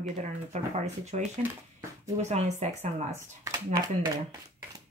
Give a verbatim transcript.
get it on the third party situation. It was only sex and lust. Nothing there.